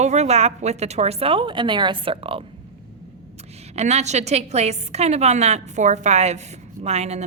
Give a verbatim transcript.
overlap with the torso, and they are a circle. And that should take place kind of on that four or five line in the